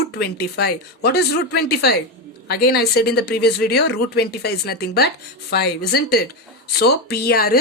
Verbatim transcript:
root twenty-five. What is root twenty-five? Again, I said in the previous video, root twenty-five is nothing but five, isn't it? So P R is